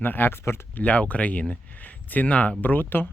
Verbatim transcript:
на експорт для України. Ціна бруто